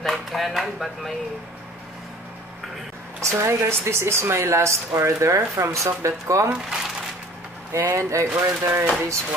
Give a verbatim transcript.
like Canon, but my... So hi guys, this is my last order from sock dot com, and I ordered this